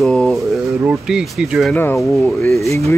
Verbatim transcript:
तो रोटी की जो है ना वो इंग्लिश